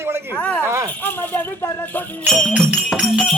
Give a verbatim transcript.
மத்தியானம் தர சொல்லி